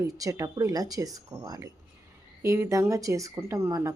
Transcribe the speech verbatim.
ఇచ్చేటప్పుడు ఇలా చేసుకోవాలి. ఈ విధంగా చేసుకుంటే మనకు